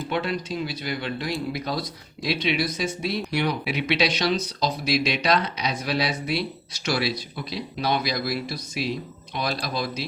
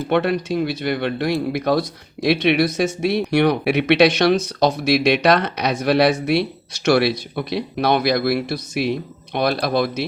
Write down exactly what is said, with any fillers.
important thing which we were doing, because it reduces the you know repetitions of the data as well as the storage. Okay, now we are going to see all about the